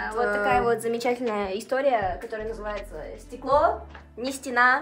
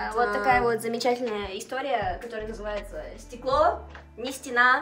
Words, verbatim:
Вот такая вот замечательная история, которая называется «Стекло, не стена».